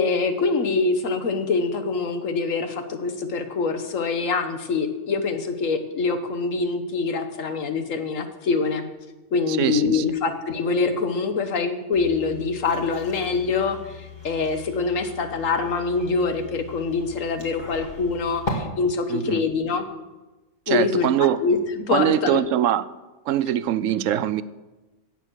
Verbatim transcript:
E quindi sono contenta comunque di aver fatto questo percorso e anzi, io penso che li ho convinti grazie alla mia determinazione. Sì, sì, Quindi il sì. fatto di voler comunque fare quello, di farlo al meglio, eh, secondo me è stata l'arma migliore per convincere davvero qualcuno in ciò che Mh-mh. credi, no? I Certo, risultati quando quando hai detto portano. insomma, quando hai detto di convincere, convi